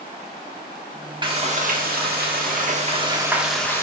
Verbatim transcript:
(no speech)